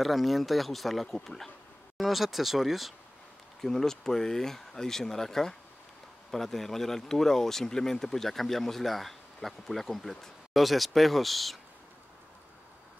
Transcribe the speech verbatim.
herramienta y ajustar la cúpula. Unos accesorios que uno los puede adicionar acá para tener mayor altura, o simplemente pues ya cambiamos la, la cúpula completa. Los espejos,